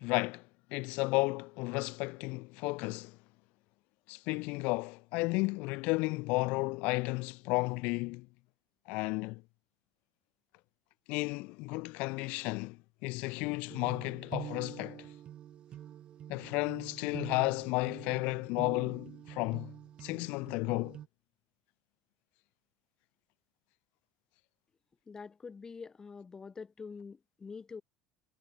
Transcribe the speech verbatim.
Right, it's about respecting focus. Speaking of, I think returning borrowed items promptly and in good condition is a huge market of respect. A friend still has my favorite novel from six months ago. That could be a bother to me too.